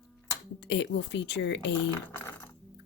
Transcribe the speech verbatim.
it will feature a